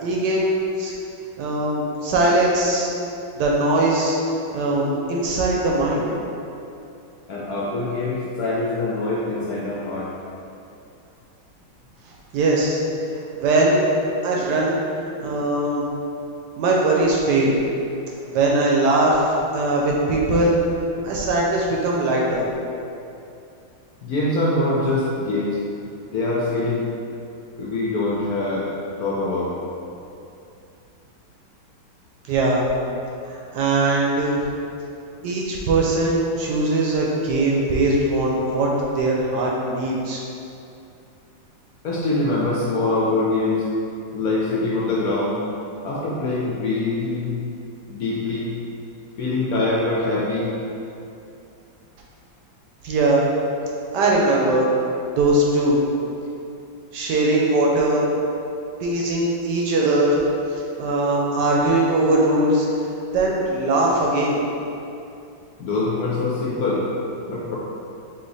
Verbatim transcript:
against um, silence the noise um, inside the mind. And outdoor games silence the noise inside the heart. Yes, when I run, um, my worries fade. When I laugh uh, with people, my sadness become lighter. Games are not just games, they are feeling we don't uh, talk about. Yeah, and each person chooses a game based on what their heart needs. I still remember small outdoor games like sitting on the ground after playing, breathing deeply, feeling tired but happy. Yeah, I remember those two sharing water, teasing each other, uh, arguing over rules, then laugh again. Those moments were simple but